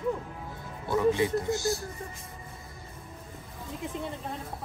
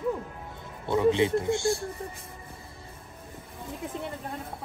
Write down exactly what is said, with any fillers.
Or glitters. Hindi kasi nga naghahanap